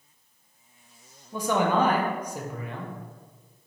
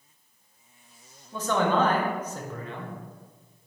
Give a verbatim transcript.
"Well, so am I," said Bruno.